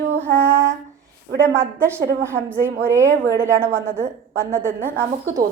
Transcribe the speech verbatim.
ഇവിടെ മദ്ദക്ഷരവും ഹംസയും ഒരേ വേർഡിലാണ് വന്നത് വന്നതെന്ന് നമുക്ക് തോന്നുന്നു.